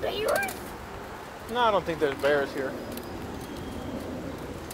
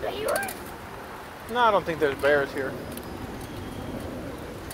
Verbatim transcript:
No, I don't think there's bears here.